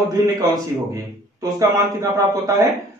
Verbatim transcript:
भिन्न कौन सी होगी, तो उसका मान कितना प्राप्त होता है